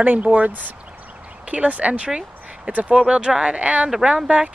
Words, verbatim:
running boards, keyless entry. It's a four-wheel drive, and around back